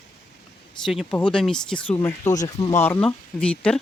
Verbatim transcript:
Сьогодні погода в місті Суми теж хмарно, вітер.